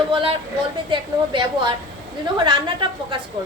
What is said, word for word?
বলার বলবে যে এক নম্বর ব্যবহার, দুই নম্বর রান্নাটা প্রকাশ করবে।